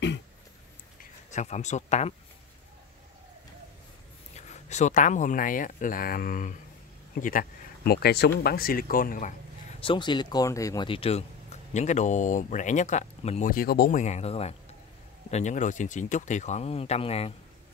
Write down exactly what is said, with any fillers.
Sản phẩm số tám. Số tám hôm nay á, là cái gì ta? Một cây súng bắn silicon các bạn. Súng silicon thì ngoài thị trường những cái đồ rẻ nhất á, mình mua chỉ có bốn mươi ngàn thôi các bạn. Rồi những cái đồ xịn xịn chút thì khoảng trăm ngàn.